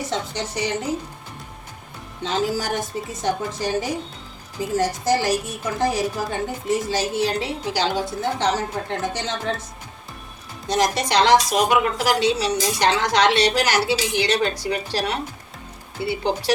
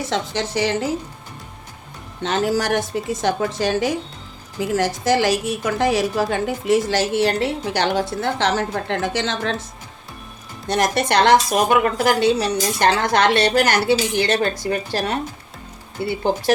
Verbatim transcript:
Subscribe చేయండి, నానిమ్మ రెసిపీకి support చేయండి. మీకు నచ్చితే లైక్ ఇవ్వకుండా వెళ్ళిపోకండి, ప్లీజ్ లైక్ ఇవ్వండి. మీకు ఎలా వచ్చిందో కామెంట్ పెట్టండి, ఓకేనా ఫ్రెండ్స్. నేనైతే చాలా సూపర్గా ఉంటుందండి. మేము నేను చాలా సార్లు అయిపోయినా, అందుకే మీకు ఈడే పెట్టి పెట్టాను. ఇది పప్పు